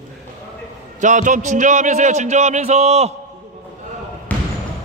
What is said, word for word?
자, 좀 진정하면서요. 진정하면서.